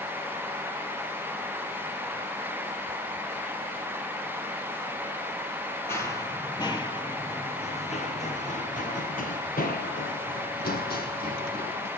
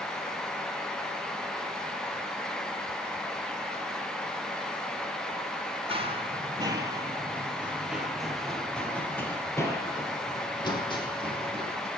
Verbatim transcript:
(no speech)